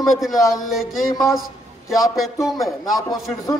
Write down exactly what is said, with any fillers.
με την αλληλεγγύη μας και απαιτούμε να αποσυρθούν